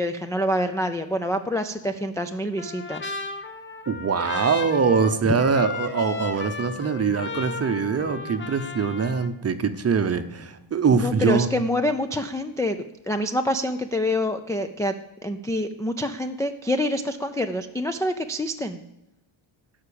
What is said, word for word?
Yo dije, no lo va a ver nadie. Bueno, va por las setecientas mil visitas. ¡Wow! O sea, ahora es una celebridad con ese video. ¡Qué impresionante! ¡Qué chévere! Uf, no, pero yo... es que mueve mucha gente. La misma pasión que te veo que, que en ti, mucha gente quiere ir a estos conciertos y no sabe que existen.